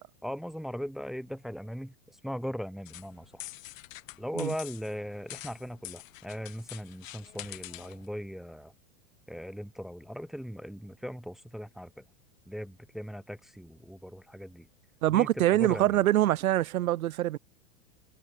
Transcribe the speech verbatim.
اه معظم العربيات بقى ايه الدفع الامامي اسمها جر امامي بمعنى صح. اللي هو مم. بقى ال- اللي احنا عارفينها كلها آه مثلا النيسان صاني، الهيونداي، آه الانترا، والعربيات الم- الفئه المتوسطه اللي احنا عارفينها، اللي هي بتلاقي منها تاكسي واوبر والحاجات دي. طب دي ممكن بتبقى تعمل لي جر مقارنه امامي. بينهم عشان انا مش فاهم برضه الفرق بين